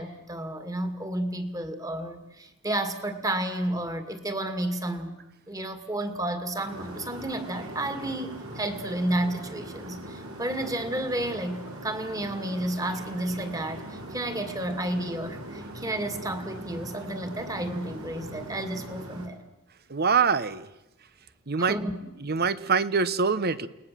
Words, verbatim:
the you know old people, or they ask for time, or if they want to make some you know phone call to someone, something like that, I'll be helpful in that situations. But in a general way, like coming near me, just asking just like that, can I get your ID, or can I just talk with you, something like that, I don't embrace that. I'll just move from there. Why? You might you might find your soulmate